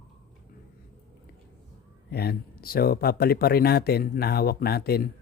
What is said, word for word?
Ayan. So papaliparin natin, nahawak natin.